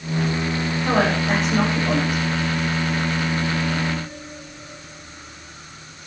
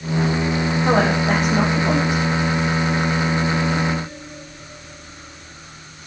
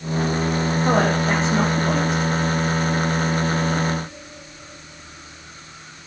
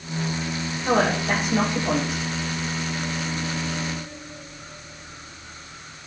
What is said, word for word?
However, that's not the point.